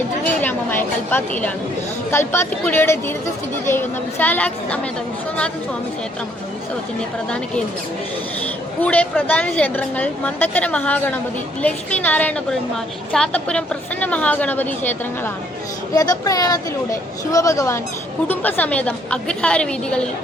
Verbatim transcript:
ഗ്രാമമായ കൽപ്പാത്തിയിലാണ്. കൽപ്പാത്തിപ്പുഴയുടെ തീരത്ത് സ്ഥിതി ചെയ്യുന്ന വിശാലാക്ഷി സമേത വിശ്വനാഥ സ്വാമി ക്ഷേത്രമാണ് ഉത്സവത്തിൻ്റെ പ്രധാന കേന്ദ്രം. കൂടെ പ്രധാന ക്ഷേത്രങ്ങൾ മന്തക്കര മഹാഗണപതി, ലക്ഷ്മി നാരായണപുരന്മാർ, ചാത്തപ്പുരം പ്രസന്ന മഹാഗണപതി ക്ഷേത്രങ്ങളാണ്. രഥപ്രയാണത്തിലൂടെ ശിവഭഗവാൻ കുടുംബസമേതം അഗ്രഹാര വീതികളിൽ